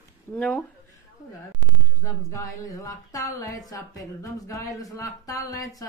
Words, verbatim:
Nu? Dams gailis lak talēt, sapirms dams gailis lak talēt.